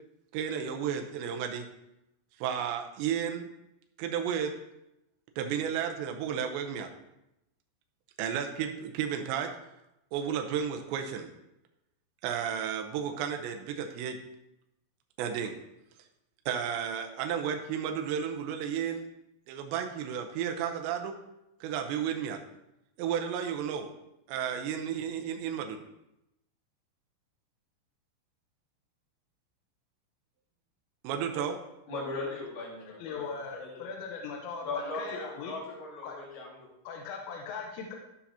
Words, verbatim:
kena ya wet ina yongadi fa yen keda wet ta binilar tina bugla weg mia. And let's keep keep in touch. Obula doing with question. Uh, bugu candidate bigat ye ending. Uh, anang wet ki madu dwelun gulule yen de banki lo appear kaga dadu kaga bi win mia. E wet la you know uh yen in in madu. Maduto Maduto Leo President Mato Koi ka koi ka chik